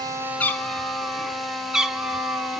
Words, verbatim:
(no speech)